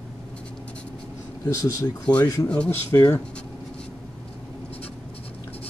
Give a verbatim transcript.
This is the equation of a sphere.